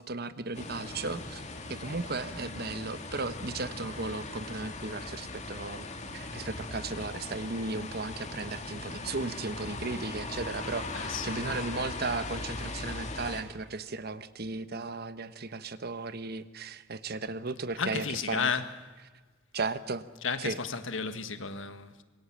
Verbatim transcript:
l'arbitro di calcio, che comunque è bello, però di certo è un ruolo completamente diverso rispetto, rispetto al calciatore. Stai lì un po' anche a prenderti un po' di insulti, un po' di critiche, eccetera, però c'è bisogno di molta concentrazione mentale anche per gestire la partita, gli altri calciatori, eccetera, soprattutto perché Anche hai a che fare. fisica, eh? Certo, C'è anche sì. sforzante a livello fisico. eh.